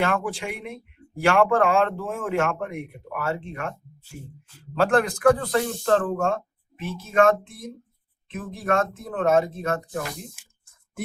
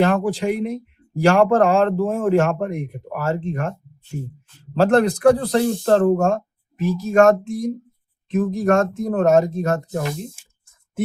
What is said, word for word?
यहाँ कुछ है ही नहीं, यहाँ पर आर दो है और यहाँ पर एक है, तो आर की घात तीन। मतलब इसका जो सही उत्तर होगा पी की घात तीन, क्यू की घात तीन और आर की घात क्या होगी